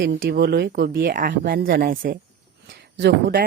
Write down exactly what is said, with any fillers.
চিন্তিবলৈ কবিয়ে আহ্বান জনাইছে। যশোদাই